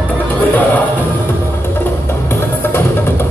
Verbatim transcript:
(no speech)